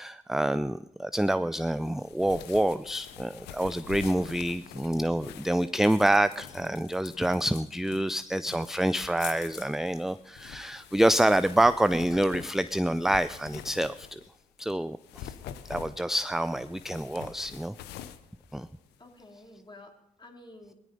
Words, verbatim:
and I think that was um, War of Worlds. Uh, that was a great movie. You know, then we came back and just drank some juice, ate some French fries, and then, you know, we just sat at the balcony, you know, reflecting on life and itself too. So that was just how my weekend was, you know. Mm.